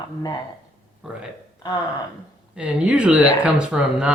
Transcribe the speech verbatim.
met. Right. Um, and usually that yeah. comes from not